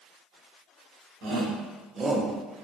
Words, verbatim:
(no speech)